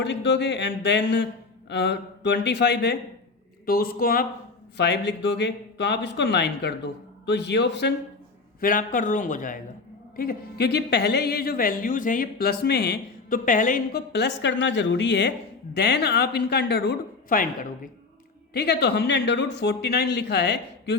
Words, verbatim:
लिख दोगे and then twenty five है तो उसको आप फाइव लिख दोगे, तो आप इसको नाइन कर दो, तो ये ऑप्शन फिर आपका रॉन्ग हो जाएगा। ठीक है, क्योंकि पहले ये जो वैल्यूज़ हैं ये प्लस में हैं, तो पहले इनको प्लस करना ज़रूरी है, देन आप इनका अंडर रूट फाइंड करोगे। ठीक है, तो हमने अंडर रूट फोर्टी नाइन लिखा है क्योंकि